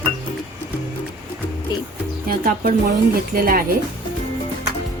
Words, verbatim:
हे आता आपण मळून घेतलेलं आहे.